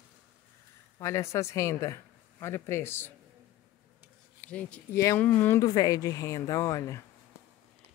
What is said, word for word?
Olha essas rendas. Olha o preço. Gente, e é um mundo velho de renda, olha.